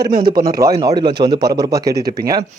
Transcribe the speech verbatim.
எல்லாருமே வந்து பண்ண ராய் ஆடியோ லான்ச் வந்து பரபரப்பாக கேட்டுட்டு இருப்பீங்க.